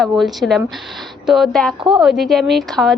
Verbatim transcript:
বলছিলাম। তো দেখো ওইদিকে আমি খাওয়া